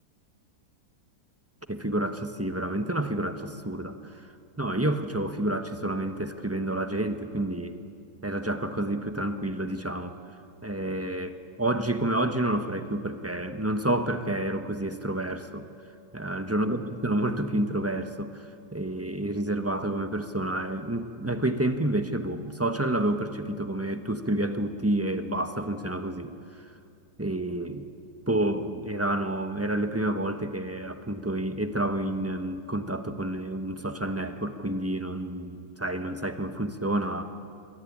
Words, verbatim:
Che figuraccia sì, veramente una figuraccia assurda. No, io facevo figuracce solamente scrivendo la gente, quindi era già qualcosa di più tranquillo, diciamo. Eh, oggi come oggi non lo farei più perché non so perché ero così estroverso. Eh, al giorno d'oggi sono molto più introverso e riservato come persona. E, a quei tempi invece, boh, social l'avevo percepito come tu scrivi a tutti e basta, funziona così. E boh, erano, erano le prime volte che appunto i- entravo in ehm, contatto con un social network, quindi non sai, non sai come funziona.